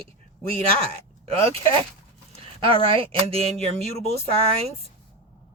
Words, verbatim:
We not. Okay. All right. And then your mutable signs.